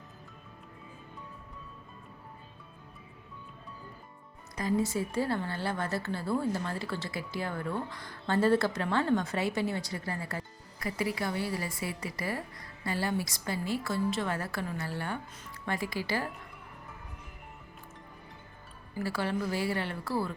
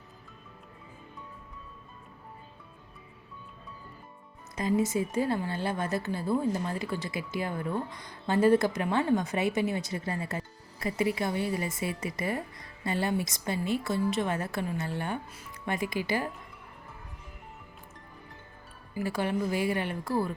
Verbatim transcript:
தண்ணி சேர்த்து நம்ம நல்லா வதக்குனதும் இந்த மாதிரி கொஞ்சம் கெட்டியாக வரும். வந்ததுக்கப்புறமா நம்ம ஃப்ரை பண்ணி வச்சுருக்கிற அந்த கத் கத்திரிக்காவையும் இதில் சேர்த்துட்டு நல்லா மிக்ஸ் பண்ணி கொஞ்சம் வதக்கணும். நல்லா வதக்கிட்டு இந்த குழம்பு வேகிற அளவுக்கு ஒரு